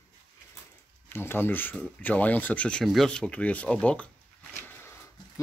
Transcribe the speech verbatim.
No tam już działające przedsiębiorstwo, które jest obok.